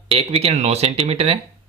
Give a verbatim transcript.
एक विकेट नौ सेंटीमीटर है।